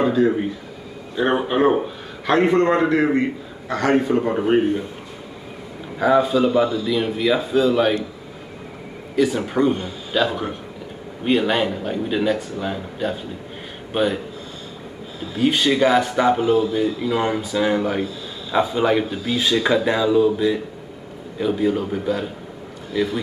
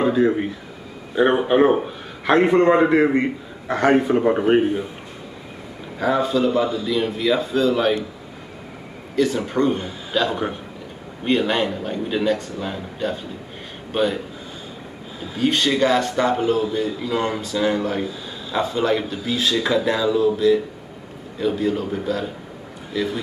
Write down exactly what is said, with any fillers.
The D M V. And I, I know how you feel about the D M V and how you feel about the radio. How I feel about the D M V, I feel like it's improving, definitely. Okay. We Atlanta, like we the next Atlanta, definitely. But the beef shit gotta stop a little bit, you know what I'm saying? Like, I feel like if the beef shit cut down a little bit, it'll be a little bit better. If we